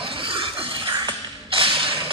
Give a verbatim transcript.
(no speech)